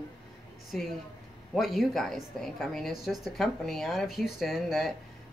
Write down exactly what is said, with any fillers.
see what you guys think. I mean, it's just a company out of Houston that